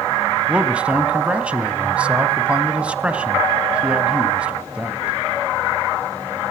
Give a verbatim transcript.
Wolverstone congratulated himself upon the discretion he had used with them.